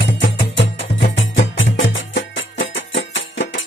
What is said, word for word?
(no speech)